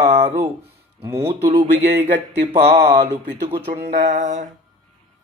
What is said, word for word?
మూతులు బిగేగట్టి పాలు పితుకుచుండ